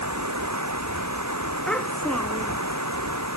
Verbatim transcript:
Axel.